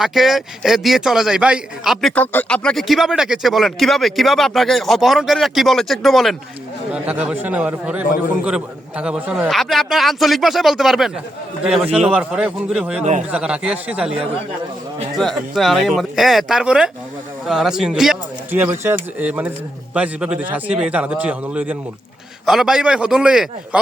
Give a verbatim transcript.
তাকে দিয়ে চলে যায়। ভাই আপনি আপনাকে কিভাবে ডেকেছে বলেন, কিভাবে কিভাবে আপনাকে অপহরণকারীরা কি বলেছে একটু বলেন। টাকা পয়সা নেওয়ার পরে মানে ফোন করে টাকা পয়সা আপনি আপনার আঞ্চলিক ভাষায় বলতে পারবেন। টাকা পয়সা নেওয়ার পরে ফোন করে হয়ে দম টাকা রাখে আসছি চালিয়ে হ্যাঁ তারপরে টিয়া পয়সা মানে ভাই যেভাবে দেশ আসি ভাই তাদের টিয়া হন লই দেন মূল ভাই ভাই হদন লইয়ে